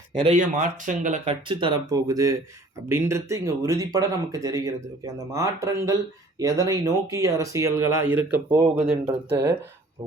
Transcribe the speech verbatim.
நிறைய மாற்றங்களை கற்றுத்தரப்போகுது அப்படின்றது இங்கே உறுதிப்பட நமக்கு தெரிகிறது. ஓகே, அந்த மாற்றங்கள் எதனை நோக்கி அரசியல்களாக இருக்க போகுதுன்றது